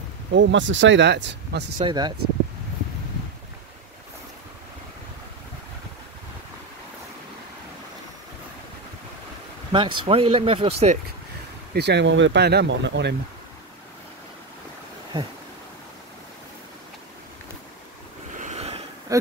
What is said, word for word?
Oh, mustn't say that. Mustn't say that. Max, why don't you let me have your stick? He's the only one with a bandana on, on him.